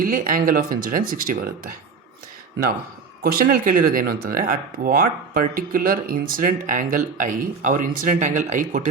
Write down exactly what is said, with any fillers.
ಇಲ್ಲಿ angle of incidence sixty ಬರುತ್ತೆ. ನಾವು ಕ್ವಶನಲ್ಲಿ ಕೇಳಿರೋದೇನು ಅಂತಂದರೆ at what particular incident angle I ಅವ್ರ ಇನ್ಸಿಡೆಂಟ್ ಆ್ಯಂಗಲ್ ಐ ಕೊಟ್ಟಿರೋ